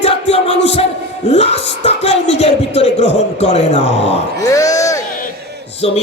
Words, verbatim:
জাতীয় মানুষের লাশটাকে নিজের ভিতরে গ্রহণ করে না।